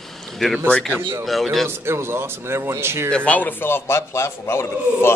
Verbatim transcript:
Did it break your? No, it, it was. It was awesome, and everyone cheered. If I would have fell off my platform, I would have been fucked.